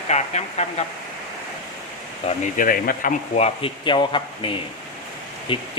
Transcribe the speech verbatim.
กาดน้ำคำครับตอนนี้จะได้มาทำขัวพริกเจียวครับนี่พริก